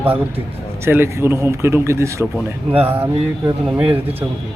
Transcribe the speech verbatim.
বাগুর থেকে। ছেলে কি কোনো হুমকি টুমকি দিছিল ফোনে? না, আমি মেয়ের দিচ্ছি হুমকি।